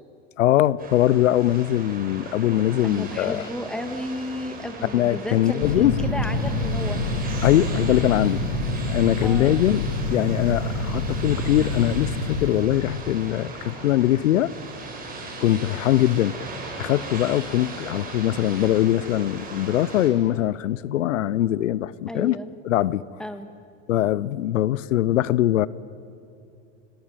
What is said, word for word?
اه فبرضه ده اول ما نزل، اول ما انا نزل آه، بحبه قوي قوي، انا وبالذات كان كان فيه نازل. كده عجبني هو. ايوه ده اللي كان عندي. انا كان اه. نازل يعني، انا قعدت اطلبه كتير. انا لسه فاكر والله ريحه الكرتونه اللي جه فيها، كنت فرحان جدا. اخدته بقى وكنت على طول مثلا بابا يقول لي مثلا الدراسه يوم مثلا الخميس الجمعه هننزل ايه نروح في مكان ايوه. العب بيه. اه. فببص باخده